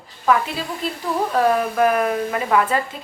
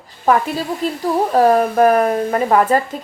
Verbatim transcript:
পাতিলেবু কিন্তু মানে বাজার থেকে